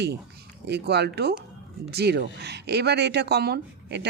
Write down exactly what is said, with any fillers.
Equal to zero. এইবার এটা common, এটা